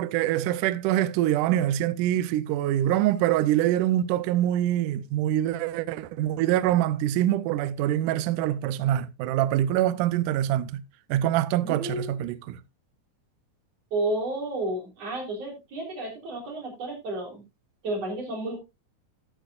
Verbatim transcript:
porque ese efecto es estudiado a nivel científico y broma, pero allí le dieron un toque muy, muy de, muy de romanticismo por la historia inmersa entre los personajes. Pero la película es bastante interesante. Es con Aston Kutcher esa Mm. película. Oh, ah, entonces fíjate que a veces conozco a los actores, pero que me parece que son muy